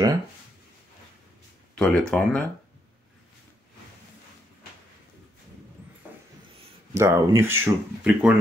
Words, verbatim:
Туалет-ванная. Да, у них еще прикольно.